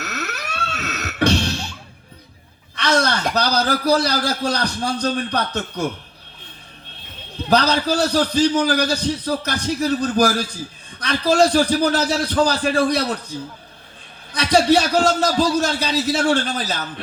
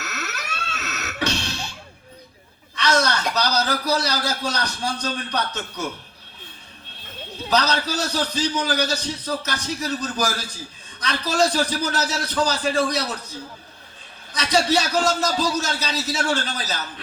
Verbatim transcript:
আল্লাহ বাবারও কোলে ওটা কোলে আসমান জমিন পার্থক্য বাবার কোলে চড়ছি মনে করছে চোখ কাশিকের উপর বয়ে রয়েছি আর কোলে চড়ছি মনে হয় যেন সব আছে এটা হইয়া পড়ছি আচ্ছা বিয়া করলাম না বগুড়ার গাড়ি কিনা রোডে নামাইলাম